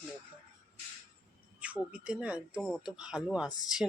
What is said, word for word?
ছবিতে না একদম অত ভালো আসছে